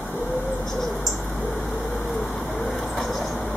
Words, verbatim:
(no speech)